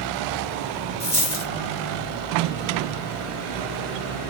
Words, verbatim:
(no speech)